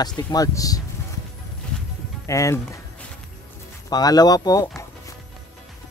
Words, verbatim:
plastic mulch. And pangalawa po,